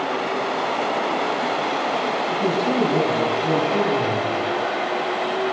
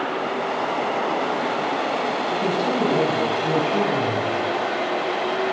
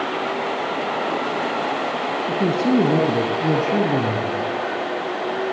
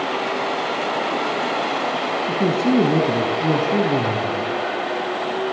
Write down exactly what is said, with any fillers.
You can see what the